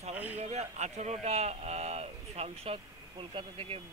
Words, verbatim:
স্বাভাবিকভাবে আঠারোটা সাংসদ কলকাতা থেকে